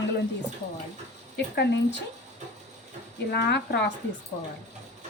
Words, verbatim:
అందులో తీసుకోవాలి. ఇక్కడ నుంచి ఇలా క్రాస్ తీసుకోవాలి.